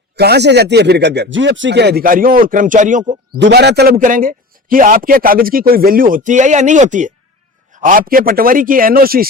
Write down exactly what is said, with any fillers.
कहां से जाती है फिर गग्गर? जीएफसी के अधिकारियों और कर्मचारियों को दोबारा तलब करेंगे कि आपके कागज की कोई वैल्यू होती है या नहीं होती है। आपके पटवारी की एनओसी